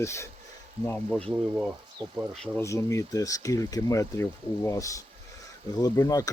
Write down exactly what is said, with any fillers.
Нам важливо, по-перше, розуміти, скільки метрів у вас глибина